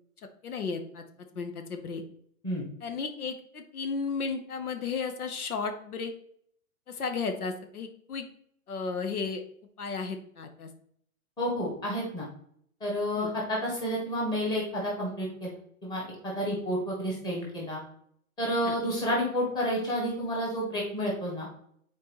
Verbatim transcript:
शक्य नाहीयेत पाच पाच मिनिटाचे ब्रेक. हं. त्यांनी एक ते तीन मिनिटामध्ये असा शॉर्ट ब्रेक कसा घ्यायचा? असं काही क्विक अ, हे उपाय आहेत का त्यास हो, हो. आहेत ना. तर अ, हं. हातात असलेला किंवा मेल एखादा कंप्लीट केला किंवा एखादा रिपोर्ट वगैरे सेंड केला, तर हां. अ, दुसरा रिपोर्ट करायच्या आधी तुम्हाला जो ब्रेक मिळतो ना,